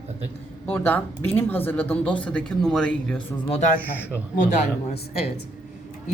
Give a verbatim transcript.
Buradan benim hazırladığım dosyadaki numarayı giriyorsunuz. Model, Şu model numara. numarası. Evet.